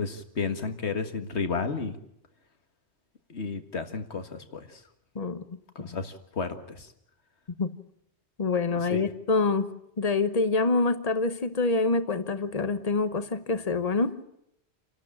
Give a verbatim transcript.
pues piensan que eres el rival y, y te hacen cosas, pues, Mm. cosas fuertes. Bueno, ahí Sí, esto, de ahí te llamo más tardecito y ahí me cuentas porque ahora tengo cosas que hacer. Bueno,